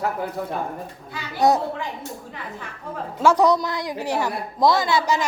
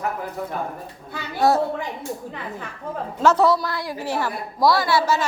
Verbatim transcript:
รับกันเช้าๆนะเออเราโทรมาอยู่ที่นี่ครับบอสนะ